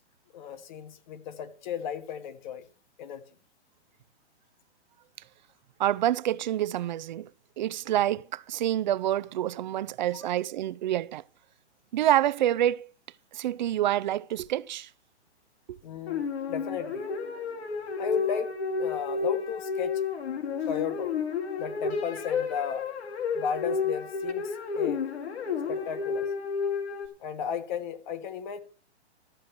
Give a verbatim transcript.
uh, scenes with the, such a life and enjoy energy. Urban sketching is amazing. It's like seeing the world through someone else's eyes in real time. Do you have a favorite city you would like to sketch? Mm, definitely. I would like uh, love to sketch Kyoto. The temples and the gardens there seems uh, spectacular, and I can I can imagine